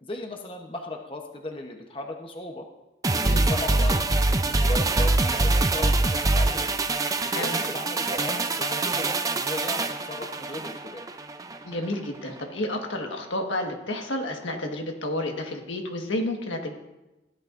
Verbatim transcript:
زي مثلًا مخرج خاص كده للي بيتحرك بصعوبة، في نظام أحمر، ولد خاص للناس العادية، الكائنات العملي كمان بتدّي للمخ إن هو يعرف يتصرف من غير انتباه. جميل جدًا. طب إيه أكتر الأخطاء بقى اللي بتحصل أثناء تدريب الطوارئ ده في البيت وإزاي ممكن أتج